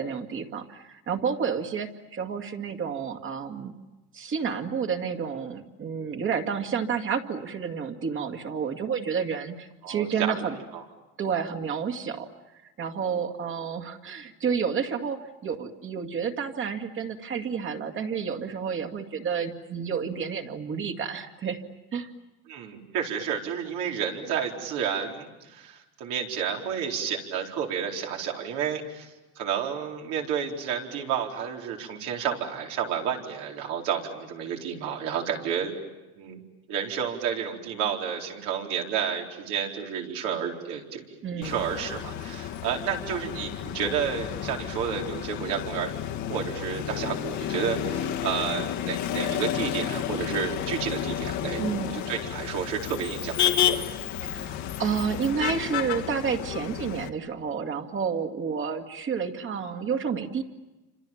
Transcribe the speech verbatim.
那种地方。然后包括有一些时候是那种，嗯，西南部的那种，嗯，有点儿当像大峡谷似的那种地貌的时候，我就会觉得人其实哦，真的很狭窄啊。对，很渺小。然后，呃，就有的时候有有觉得大自然是真的太厉害了，但是有的时候也会觉得自己有一点点的无力感，对。嗯，确实是，就是因为人在自然的面前会显得特别的狭小，因为可能面对自然地貌，它就是成千上百、上百万年，然后造成的这么一个地貌，然后感觉，嗯，人生在这种地貌的形成年代之间，就是一瞬而呃，就一一瞬而逝嗯。嘛。呃，那就是你你觉得像你说的有一些国家公园儿或者是大峡谷，你觉得，呃，哪哪一个地点或者是具体的地点，哪就嗯。对你来说是特别印象深刻的？呃，应该是大概前几年的时候，然后我去了一趟优胜美地。